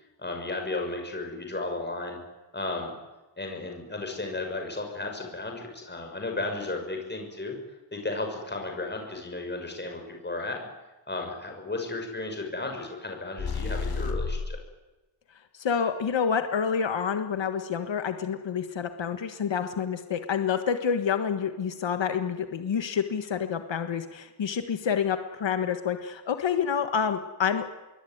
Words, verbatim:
Um, you gotta be able to make sure you draw the line, um, and and understand that about yourself and have some boundaries. Um, I know boundaries are a big thing too. I think that helps with common ground because you know you understand where people are at. Um, h- what's your experience with boundaries? What kind of boundaries do you have in your relationship? So, you know what? Earlier on, when I was younger, I didn't really set up boundaries, and that was my mistake. I love that you're young and you, you saw that immediately. You should be setting up boundaries. You should be setting up parameters, going, okay, you know, um, I'm